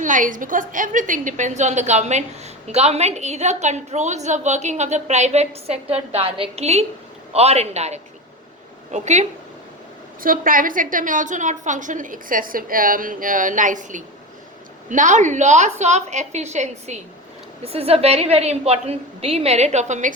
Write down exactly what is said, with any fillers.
lies, because everything depends on the government. Government either controls the working of the private sector directly or indirectly. Okay, so private sector may also not function excessive um, uh, nicely. Now, loss of efficiency. This is a very very important demerit of a mixed